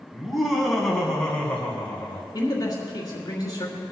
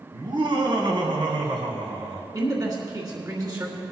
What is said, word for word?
In the best case, it brings a certain